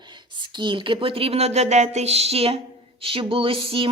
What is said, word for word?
Скільки потрібно додати ще, щоб було сім?